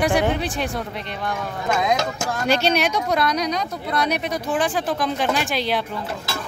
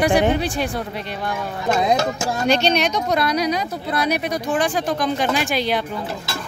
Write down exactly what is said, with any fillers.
से फिर भी छः सौ रुपये के। वाह वाह वाह। लेकिन है तो पुराना ना, तो पुराने पे तो थोड़ा सा तो कम करना चाहिए आप लोगों को।